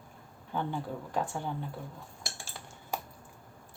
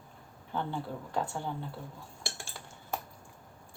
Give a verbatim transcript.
রান্না করব, কাঁচা রান্না করব।